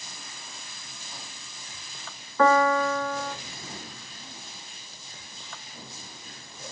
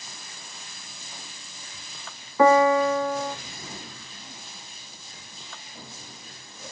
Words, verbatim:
(no speech)